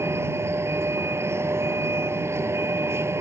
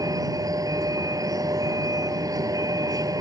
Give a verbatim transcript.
(no speech)